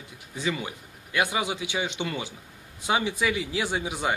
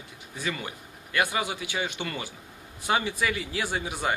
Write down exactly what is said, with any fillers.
зимой? Я сразу отвечаю, что можно. Сами цели не замерзают.